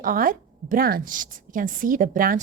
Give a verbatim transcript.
are branched. You can see the branch